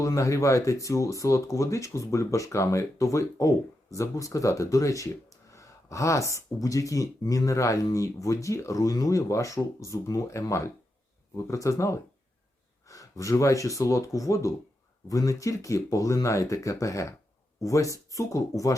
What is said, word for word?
Коли нагріваєте цю солодку водичку з бульбашками, то ви... О, забув сказати, до речі, газ у будь-якій мінеральній воді руйнує вашу зубну емаль. Ви про це знали? Вживаючи солодку воду, ви не тільки поглинаєте ке пе ге, увесь цукор у вашій